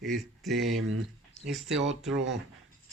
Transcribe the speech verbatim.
Este, este otro